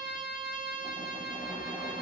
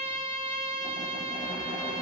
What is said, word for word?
(no speech)